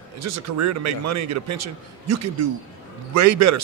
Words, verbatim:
It's just a career to make money and get a pension. You can do way better.